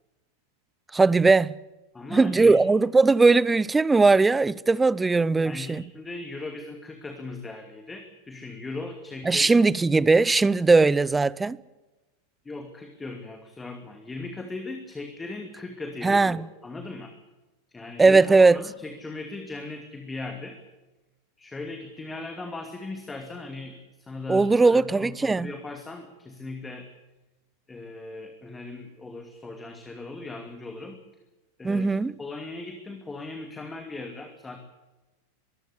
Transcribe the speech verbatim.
Hadi be. Ama Diyor, mevcut Avrupa'da böyle bir ülke mi var ya? İlk defa duyuyorum böyle bir yani şey. mevcutunda euro bizim kırk katımız değerliydi. Düşün, euro Ha, çekti. şimdiki gibi. Şimdi de öyle zaten. Yok, kırk diyorum ya, kusura bakma. yirmi katıydı, çeklerin kırk katıydı euro. Ha, Anladın mı? Yani evet zaten oranın evet. Çek Cumhuriyeti cennet gibi bir yerde. Şöyle gittiğim yerlerden bahsedeyim istersen, hani sana da Olur olur eğer bir tabii Avrupa turu ki. yaparsan kesinlikle e, önerim olur, soracağın şeyler olur, yardımcı olurum. Hı E, hı. Polonya'ya gittim. Polonya mükemmel bir yer. Zaten